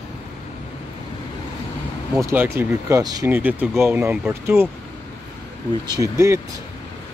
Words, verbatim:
most likely because she needed to go number two, which she did.